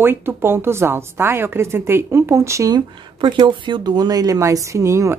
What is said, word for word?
oito pontos altos, tá? Eu acrescentei um pontinho, porque o fio Duna, ele é mais fininho,